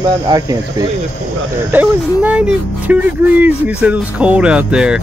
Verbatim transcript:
Man, I can't speak. It was ninety-two degrees and he said it was cold out there.